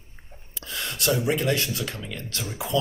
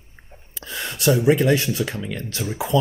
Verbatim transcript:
So regulations are coming in to require